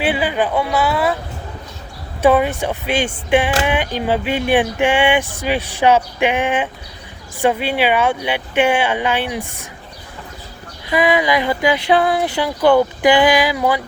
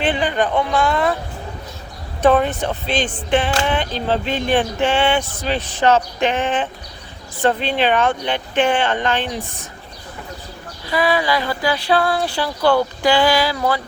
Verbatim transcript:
Pillar oma tourist office te immobilian te Swiss shop te souvenir outlet te Alliance ha lai hotel shang shang kop te Mont